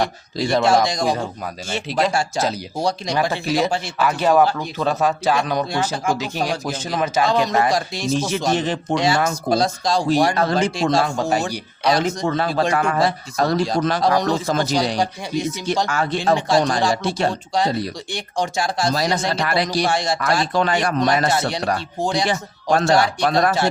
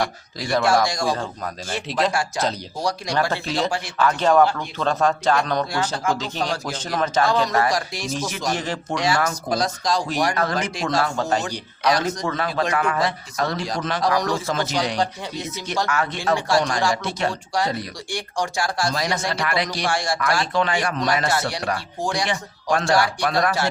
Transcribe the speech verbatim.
तो इधर वाला आपको इधर घुमा देना है, ठीक है। चलिए यहाँ तक क्लियर। आगे अब आप लोग थोड़ा सा चार नंबर क्वेश्चन को देखेंगे। क्वेश्चन नंबर चार कहता है नीचे दिए गए पूर्णांक को हुई अगली पूर्णांक बताइए। अगली पूर्णांक बताना है। अगली पूर्णांक आप लोग समझ ही रहे हैं कि इसके आगे अब कौन आएगा, ठीक है। चलिए तो एक और चार का माइनस अठारह के आगे कौन आएगा, माइनस सत्रह, ठीक है। पंद्रह पंद्रह से